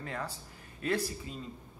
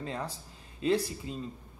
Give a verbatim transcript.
ameaça. Esse crime